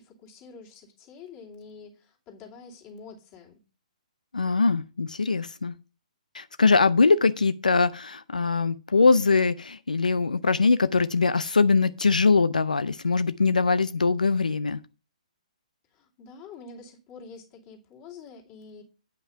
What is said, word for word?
фокусируешься в теле, не поддаваясь эмоциям. А, интересно. Скажи, а были какие-то, а, позы или у упражнения, которые тебе особенно тяжело давались? Может быть, не давались долгое время? Да, у меня до сих пор есть такие позы, и